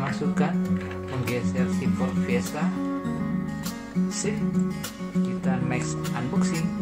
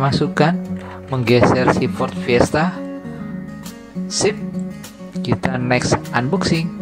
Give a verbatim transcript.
masukkan, menggeser si Ford Fiesta. Sip, kita next unboxing.